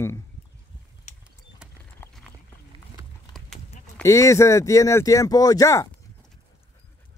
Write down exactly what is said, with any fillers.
Y se detiene el tiempo ya.